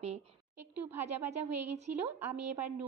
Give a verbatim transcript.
একটু ভাজা ভাজা হয়ে গেছিলো। আমি এবার